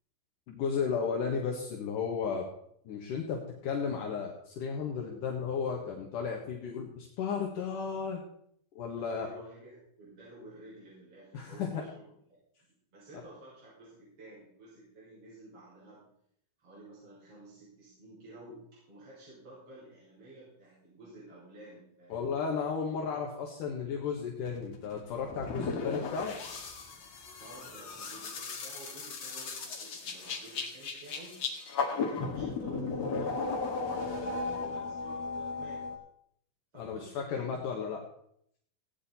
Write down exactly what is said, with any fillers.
الجزء الاولاني بس اللي هو، مش انت بتتكلم على ثلاثمية ده اللي هو كان طالع فيه بيقول سبارتا ولا؟ ايوه، هي بداله بالرجل من الاخر، هو مشهور بحاجة. بس انت ما اتفرجتش على الجزء الثاني. الجزء الثاني نزل بعدها حوالي مثلا خمس ست سنين كده، و... وما خدش الضجه الاعلاميه بتاعت الجزء الاولاني، فاهم؟ والله انا اول مره اعرف اصلا ان ليه جزء تاني. انت اتفرجت على الجزء التاني بتاعه؟ اه، ده ده الجزء الثاني بتاعه والجزء الثاني وحش قوي. انما الجزء الثاني بتاعه ما خدش الضجه الاعلاميه بتاعت سبارتا. بس سبارتا ده مات. انا مش فاكر مات ولا لا.